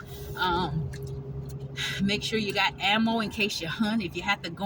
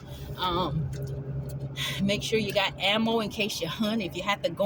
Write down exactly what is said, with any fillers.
Um, make sure you got ammo in case you hunt. If you have to go